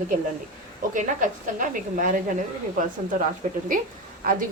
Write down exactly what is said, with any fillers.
వెళ్ళండి, ఓకేనా? ఖచ్చితంగా మీకు మ్యారేజ్ అనేది మీ పర్సన్తో రాసి పెట్టుంది. అది